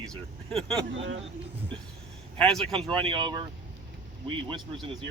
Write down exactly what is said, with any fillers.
Hazlitt comes running over. We whispers in his ear.